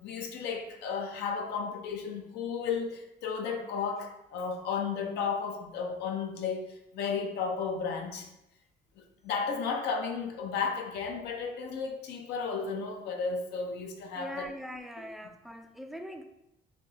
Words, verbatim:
We used to like uh, have a competition who will throw that cock uh, on the top of the, on like very top of branch. That is not coming back again, but it is like cheaper also, no, for us. So we used to have Yeah, that. yeah, yeah, yeah, of course. Even like